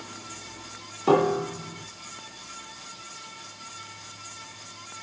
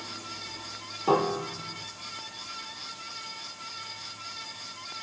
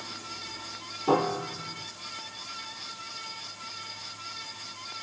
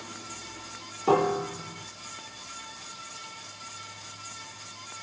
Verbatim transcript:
(no speech)